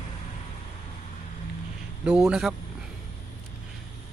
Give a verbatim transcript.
ดูนะครับ